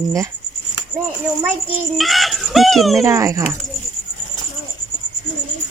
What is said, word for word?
นะแม่หนูไม่กินไม่กินไม่ได้ค่ะ